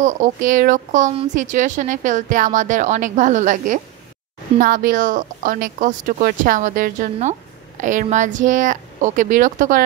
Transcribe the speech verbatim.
ওকে এরকম সিচুয়েশনে ফেলতে আমাদের অনেক ভালো লাগে। নাবিল অনেক কষ্ট করছে আমাদের জন্য, এর মাঝে ওকে বিরক্ত করার